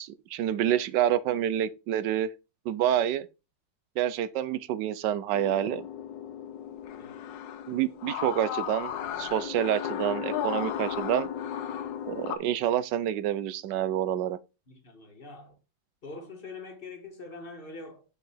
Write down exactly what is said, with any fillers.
Şimdi Birleşik Arap Emirlikleri, Dubai gerçekten birçok insanın hayali. Bir- Birçok açıdan, sosyal açıdan, ekonomik açıdan. Ee, İnşallah sen de gidebilirsin abi oralara. İnşallah. Ya doğrusunu söylemek gerekirse ben hani öyle